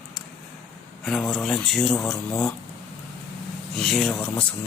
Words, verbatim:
ஆனால் ஒரு வேளை ஜீரோ வருமோ ஏழு வருமோ சந்தேகம்.